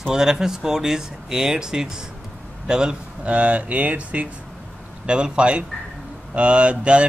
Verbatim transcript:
So the reference code is eight six double uh, eight six double five. Uh, the